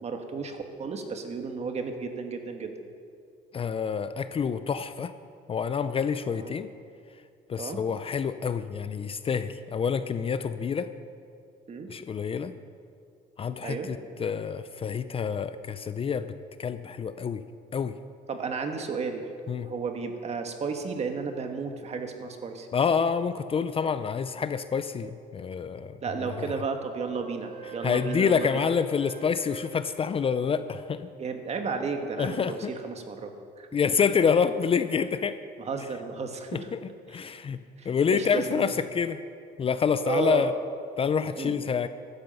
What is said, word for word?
ما رحتوش خالص، بس بيقولوا ان هو جامد جدا جدا جدا. آه، اكله تحفه. هو اي نعم غالي شويتين، بس اه. هو حلو قوي يعني، يستاهل. اولا كمياته كبيره امم. مش قليله. عنده حته ايوه. آه، فاهيتا كاسديه بنت كلب حلوه قوي قوي. طب انا عندي سؤال، مم. هو بيبقى سبايسي؟ لان انا بموت في حاجه اسمها سبايسي. اه اه آه، ممكن تقول له طبعا عايز حاجه سبايسي. لا لو كده آه، بقى، طب يلا بينا يلا هيدي بينا لك يا معلم في السبايسي وشوف هتستحمل ولا لا. يعني عيب عليك، ده انا قاعد بوصيل خمس مرات. يا ساتر يا رب، ليه كده؟ بهزر بهزر. طب وليه تعمل قشطه في نفسك يعني. كده؟ لا خلاص، تعالى اه. تعالى نروح تشيلي امم. ساعة.